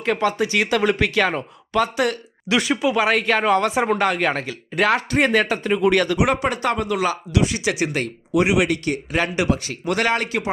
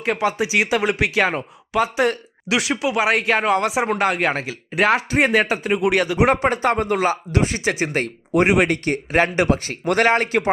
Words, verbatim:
ഒക്കെ പത്ത് ചീത്ത വിളിപ്പിക്കാനോ പത്ത് ദുഷിപ്പ് പറയിക്കാനോ അവസരമുണ്ടാകുകയാണെങ്കിൽ രാഷ്ട്രീയ നേട്ടത്തിനു കൂടി അത് ഗുണപ്പെടുത്താമെന്നുള്ള ദുഷിച്ച ചിന്തയും. ഒരു വെടിക്ക് രണ്ട് പക്ഷി. മുതലാളിക്ക്